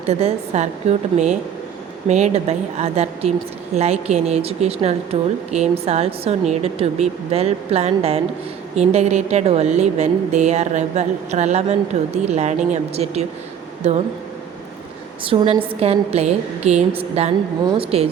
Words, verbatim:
The circuit may made by other teams. Like an educational tool, games also need to be well planned and integrated only when they are relevant to the learning objective. Though students can play games, done most